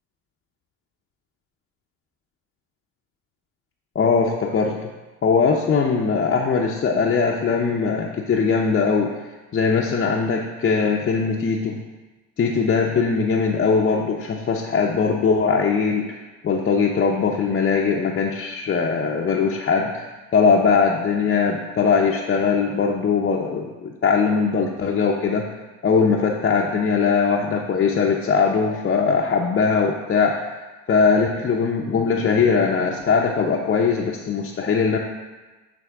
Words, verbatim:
اه افتكرته. هو اصلا احمد السقا ليه افلام كتير جامده قوي، زي مثلا عندك آه، فيلم تيتو. تيتو ده فيلم جامد قوي برضه، بشخص حياة برضه عيل بلطجي اتربى في الملاجئ، ما كانش آه، ملوش حد. طلع بقى على الدنيا، طلع يشتغل برضه ب- اتعلم البلطجة وكده. أول ما فتح على الدنيا لقى واحدة كويسة بتساعده فحبها وبتاع. فقالت له جم- جملة شهيرة: أنا أساعدك أبقى كويس، بس مستحيل إن